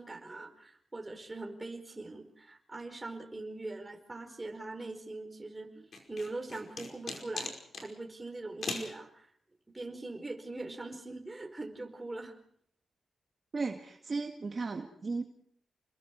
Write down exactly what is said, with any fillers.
感啊，或者是很悲情、哀伤的音乐来发泄他内心。其实你有时候想哭哭不出来，他就会听这种音乐啊，边听越听越伤心，就哭了。对，所以你看，你